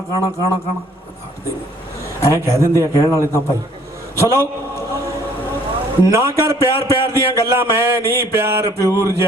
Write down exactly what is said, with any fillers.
ਕਾਣਾ ਕਾਣਾ ਕਾਣਾ ਐ ਕਹਿ ਦਿੰਦੇ ਆ ਕਹਿਣ ਵਾਲੇ ਤਾਂ ਭਾਈ। ਚਲੋ ਨਾ ਕਰ ਪਿਆਰ ਪਿਆਰ ਦੀਆਂ ਗੱਲਾਂ, ਮੈਂ ਨਹੀਂ ਪਿਆਰ ਪਿਊਰ